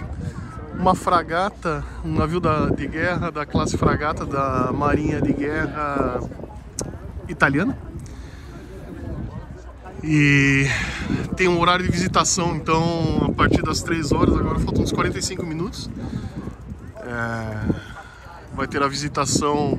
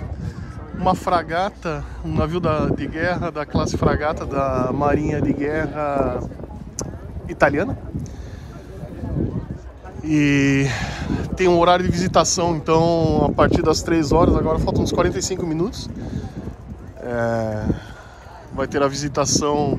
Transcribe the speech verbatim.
uma fragata, um navio da, de guerra da classe fragata da Marinha de Guerra italiana. E tem um horário de visitação, então a partir das três horas, agora faltam uns quarenta e cinco minutos, é, vai ter a visitação